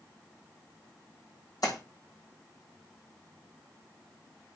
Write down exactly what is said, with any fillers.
(no speech)